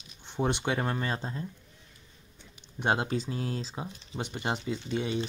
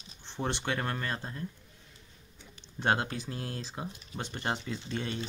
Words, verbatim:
Four square M M में आता है। ज़्यादा पीस नहीं है ये इसका, बस पचास पीस दिया है ये